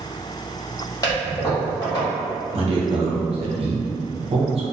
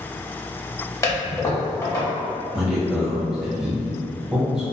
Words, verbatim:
My dear fellow, said he, what